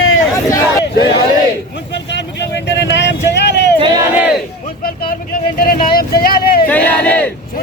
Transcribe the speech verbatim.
Municipal కార్మికుల వెంటనే న్యాయం చేయాలి. మున్సిపల్ కార్మికుల వెంటనే న్యాయం చేయాలి.